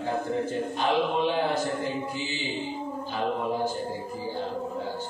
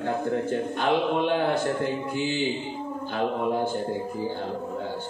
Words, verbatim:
derajat al-ula strategi al-ula strategi al-ula